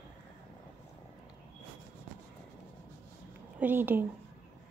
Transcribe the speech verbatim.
What are you doing?